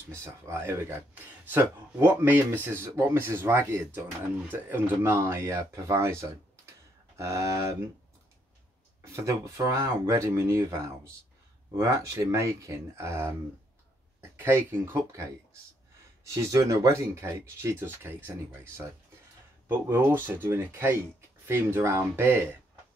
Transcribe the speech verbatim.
myself. Right, here we go. So what me and Missus what Missus Raggy had done, and under my uh, proviso, um, for the for our Ready Menu vows, we're actually making um, a cake and cupcakes. She's doing a wedding cake. She does cakes anyway. So, but we're also doing a cake themed around beer.